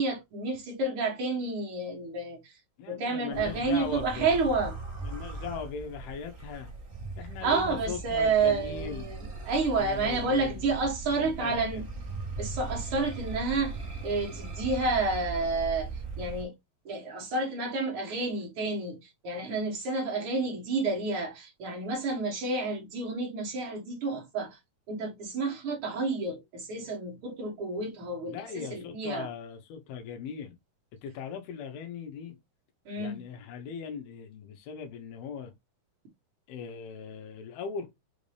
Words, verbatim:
هي نفسي ترجع تاني ل لا، لا، وتعمل ما لناش أغاني دعوة وتبقى ب حلوة. ما لناش دعوة ب بحياتها، إحنا لينا آه، بس صوتنا الجميل أيوه، ما أنا باقول لك و دي أثّرت على إن الص أثّرت إنها آآ تدّيها يعني ي أثّرت إنها تعمل أغاني تاني، يعني إحنا نِفْسنا في أغاني جديدة ليها، يعني مثلًا مشاعر دي أغنية مشاعر دي تحفة، أنت بتسمعها تعيّط أساسًا من كتر قوتها لأ، والإحساس هي اللي فيها. صوتها صوتها جميل. أنتِ تعرفي الأغاني دي إمم. يعني حاليًا آآ بسبب إن هو آآ الأول